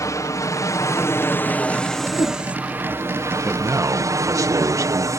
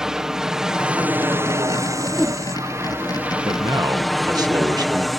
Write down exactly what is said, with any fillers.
But now a slower spin.